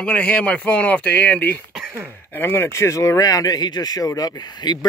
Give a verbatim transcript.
I'm going to hand my phone off to Andy, and I'm going to chisel around it. He just showed up. He